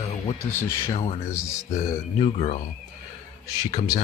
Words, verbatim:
Uh, what this is showing is the new girl. She comes out